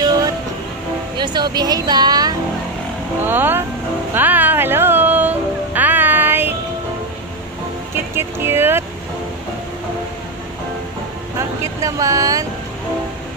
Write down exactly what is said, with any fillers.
Cute. You're so behave, ah. Oh, wow, hello. Hi. Cute, cute, cute. Ang cute naman.